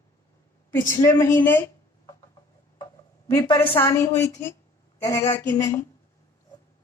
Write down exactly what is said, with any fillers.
पिछले महीने भी परेशानी हुई थी? कहेगा कि नहीं।